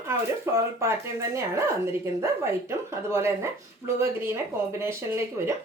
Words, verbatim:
ആ ഒരു floral pattern തന്നെയാണ് വന്നിരിക്കുന്നത്. വൈറ്റും അതുപോലെ തന്നെ ബ്ലൂ ഗ്രീന് കോമ്പിനേഷനിലേക്ക് വരും.